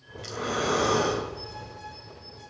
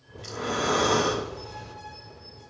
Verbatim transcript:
(no speech)